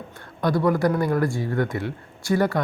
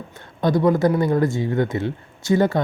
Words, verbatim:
അതുപോലെ തന്നെ നിങ്ങളുടെ ജീവിതത്തിൽ ചില